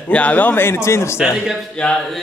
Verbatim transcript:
Ja, wel mijn eenentwintigste. En ik heb, ja,